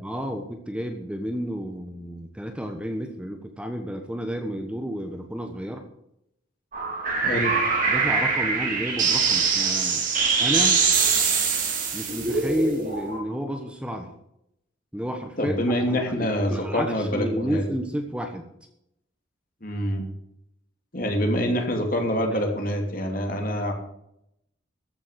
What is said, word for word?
اه وكنت جايب منه تلاتة وأربعين متر، لأن كنت عامل بلكونه داير ما يدور وبلكونه صغيره. ايوه. دافع رقم يعني جايبه برقم. فانا مش متخيل ان هو باظ بالسرعه دي، اللي هو حرفيا طب بما ان احنا ذكرنا عدد البلكونات. موسم صيف واحد. امم يعني بما ان احنا ذكرنا بقى البلكونات، يعني انا